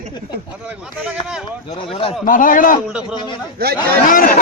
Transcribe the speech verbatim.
মাথা লাগে না, মাথা লাগে না, উল্টা পুরো